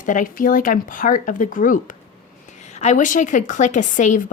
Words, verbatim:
that I feel like I'm part of the group. I wish I could click a save button